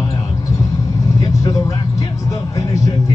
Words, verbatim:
Gets to the rack, gets the finish.